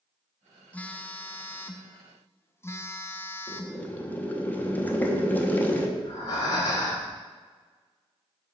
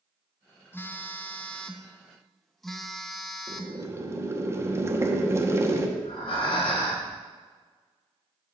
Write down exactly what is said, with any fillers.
(no speech)